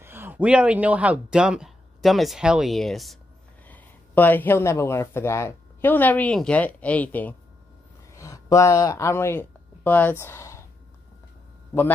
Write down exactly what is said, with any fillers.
We already know how dumb, dumb as hell he is. But he'll never learn for that. He'll never even get anything. But I'm really, but.